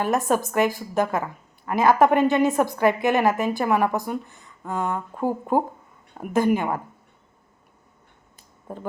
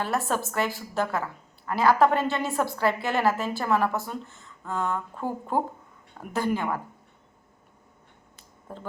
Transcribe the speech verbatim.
चॅनलला सबस्क्राईबसुद्धा करा आणि आतापर्यंत ज्यांनी सबस्क्राईब केले ना त्यांच्या मनापासून खूप खूप धन्यवाद. तर